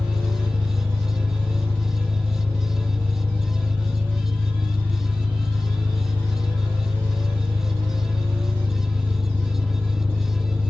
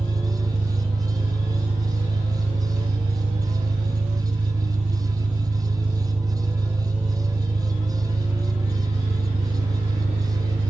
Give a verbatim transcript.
(no speech)